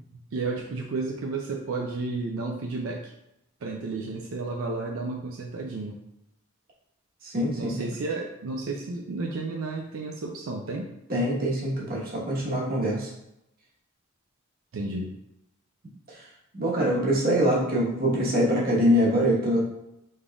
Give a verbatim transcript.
E é o tipo de coisa que você pode dar um feedback para a inteligência e ela vai lá e dá uma consertadinha. Sim, Não sim. sei se é, não sei se no Gemini tem essa opção, tem? Tem, tem sim. Tu pode só continuar a conversa. Entendi. Bom, cara, eu vou precisar ir lá, porque eu vou precisar ir pra academia agora. Eu tô